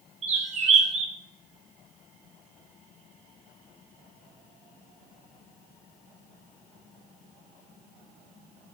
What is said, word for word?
(no speech)